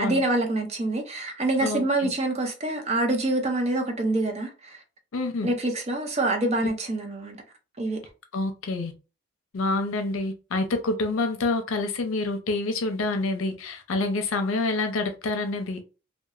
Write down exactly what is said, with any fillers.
అది అవును. వాళ్ళకి నచ్చింది. అండ్ ఇంకా సినిమా ఓకే. విషయానికొస్తే 'ఆడు జీవితం' అనేది ఒకటుంది గదా! హుహు. నెట్‌ఫ్లిక్స్‌లో. సో, అది బా హ్మ్. నచ్చిందనమాట. ఇవి. ఓకే. బావుందండి. అయితే కుటుంబంతో కలిసి మీరు టీవీ చూడ్డం అనేది, అలాగే సమయం ఎలా గడుపుతారనేది